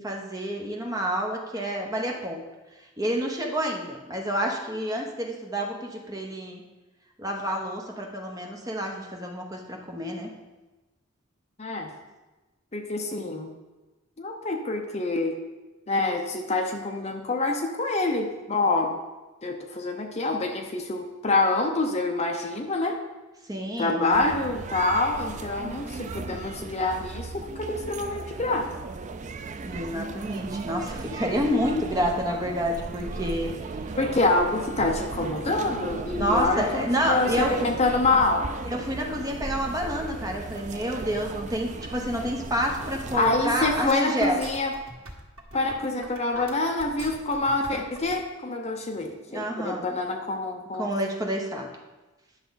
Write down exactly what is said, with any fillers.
fazer, ir numa aula que é valer ponto. E ele não chegou ainda, mas eu acho que antes dele estudar, eu vou pedir para ele lavar a louça para pelo menos, sei lá, a gente fazer alguma coisa para comer, né? É, porque assim, não tem porquê, né, se tá te incomodando, conversa com ele. Ó, eu tô fazendo aqui, é um benefício para ambos, eu imagino, né? Sim. Trabalho e tal, então se pudermos se guiar nisso, eu ficaria extremamente grata. Exatamente. Nossa, ficaria muito grata, na verdade, porque... Porque é algo que tá te incomodando. Nossa, não, eu... Experimentando uma aula. Eu fui na cozinha pegar uma banana, cara. Eu falei, meu Deus, não tem, tipo assim, não tem espaço pra colocar. Aí você foi na cozinha, foi na cozinha pegar uma banana, viu, ficou mal, por quê? Comeu doce de leite. Uhum. Banana com, com... com leite condensado.